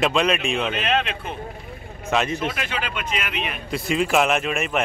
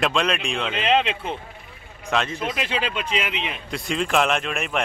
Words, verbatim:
Double हड्डी वाले आ देखो साजी छोटे छोटे बच्चे दी। तुसी भी काला जोड़ा ही पाया।